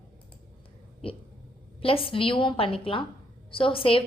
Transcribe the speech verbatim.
Plus வியூவும் பண்ணிக்கலாம். So save